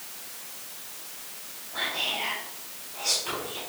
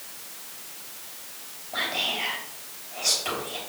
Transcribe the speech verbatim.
manera estudien.